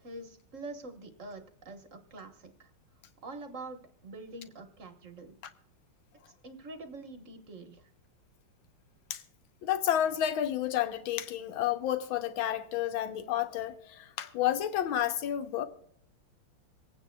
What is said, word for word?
His Pillars of the Earth is a classic, all about building a cathedral. It's incredibly detailed. That sounds like a huge undertaking, uh, both for the characters and the author. Was it a massive book?